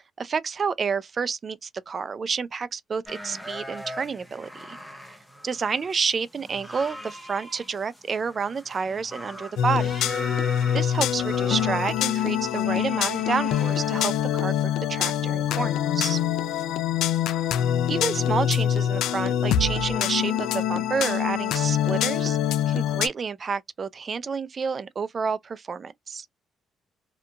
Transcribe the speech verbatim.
affects how air first meets the car, which impacts both its speed and turning ability. Designers shape and angle the front to direct air around the tires and under the body. This helps reduce drag and creates the right amount of downforce to help the car grip the track during corners. Even small changes in the front, like changing the shape of the bumper or adding splitters, can greatly impact both handling feel and overall performance.